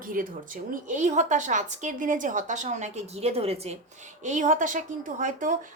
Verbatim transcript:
ঘিরে ধরছে। উনি এই হতাশা, আজকের দিনে যে হতাশা ওনাকে ঘিরে ধরেছে, এই হতাশা কিন্তু হয়তো